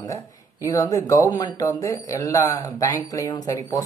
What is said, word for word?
இது வந்து கவர்மெண்ட் வந்து எல்லா பேங்க்லயும் சரி